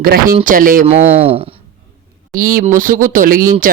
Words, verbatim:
గ్రహించలేము. ఈ ముసుగు తొలగించ